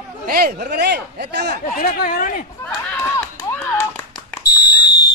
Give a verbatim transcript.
Eh, berbeda. Eh, tahu. Sudah kau yang ni.